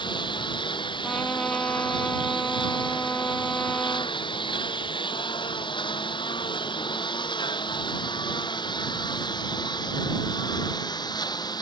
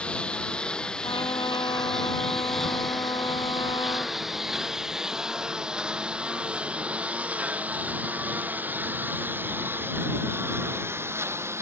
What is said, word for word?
(no speech)